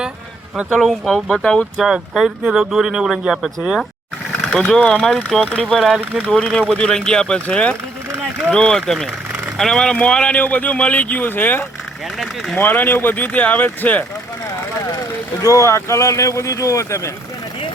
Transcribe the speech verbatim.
અને ચલો હું બતાવું કઈ રીતની દોરીને એવું રંગી આપે છે. તો જો અમારી ચોકડી પર આ રીતની દોરીને એવું બધું રંગી આપે છે, જુઓ તમે. અને અમારા મોરા ને એવું બધું મળી ગયું છે, મોરા ને એવું બધું આવે જ છે. જો આ કલર ને એવું બધું જુઓ તમે.